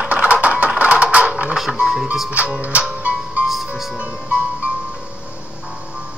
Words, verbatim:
I should have played this before. It's the first level.